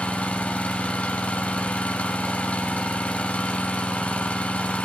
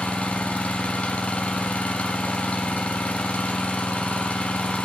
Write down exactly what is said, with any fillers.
(no speech)